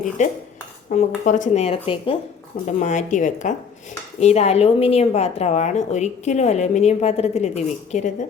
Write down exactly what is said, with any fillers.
വേണ്ടിയിട്ട് നമുക്ക് കുറച്ച് നേരത്തേക്ക് കൊണ്ട് മാറ്റി വെക്കാം. ഇത് അലൂമിനിയം പാത്രമാണ്. ഒരിക്കലും അലൂമിനിയം പാത്രത്തിൽ ഇത് വെക്കരുത്.